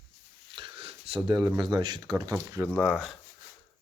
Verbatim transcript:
Садили ми, значить, картоплю на